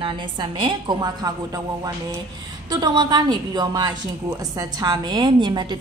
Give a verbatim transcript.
ने समय कोमा खागो टवा में तो टवा का ने बिरो मा शिंको असर छा में